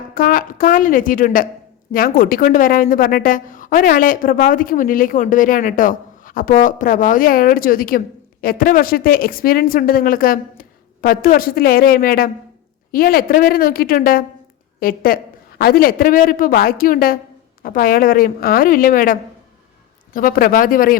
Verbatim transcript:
കാലിലെത്തിയിട്ടുണ്ട്. ഞാൻ കൂട്ടിക്കൊണ്ടുവരാമെന്ന് പറഞ്ഞിട്ട് ഒരാളെ പ്രഭാവതിക്ക് മുന്നിലേക്ക് കൊണ്ടുവരികയാണ് കേട്ടോ. അപ്പോൾ പ്രഭാവതി അയാളോട് ചോദിക്കും, എത്ര വർഷത്തെ എക്സ്പീരിയൻസ് ഉണ്ട് നിങ്ങൾക്ക്? പത്ത് വർഷത്തിലേറെ മാഡം. ഇയാൾ എത്ര പേരെ നോക്കിയിട്ടുണ്ട്? എട്ട്. അതിൽ എത്ര പേർ ഇപ്പോൾ ബാക്കിയുണ്ട്? അപ്പോൾ അയാൾ പറയും, ആരുമില്ല മാഡം. അപ്പോൾ പ്രഭാവതി പറയും,